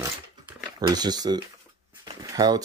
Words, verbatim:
Or it's just a, how